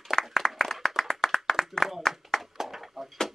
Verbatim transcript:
Tack.